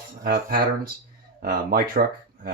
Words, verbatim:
uh, patterns. Uh, my truck